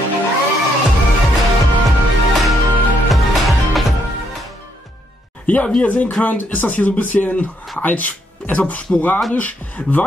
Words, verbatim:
Ja, wie ihr sehen könnt, ist das hier so ein bisschen als erstmal sporadisch, weil